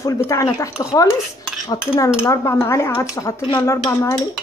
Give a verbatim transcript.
الفول بتاعنا تحت خالص. حطينا الاربع معالق عدس، حطينا الاربع معالق